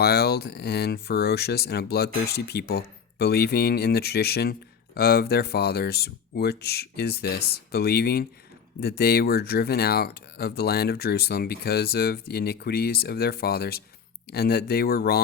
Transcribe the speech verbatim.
wild and ferocious and a bloodthirsty people, believing in the tradition of their fathers, which is this, believing that they were driven out of the land of Jerusalem because of the iniquities of their fathers, and that they were wrong